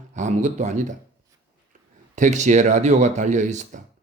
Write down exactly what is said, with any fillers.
아무것도 아니다. 택시에 라디오가 달려 있었다.